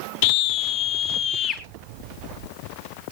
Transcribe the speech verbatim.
(no speech)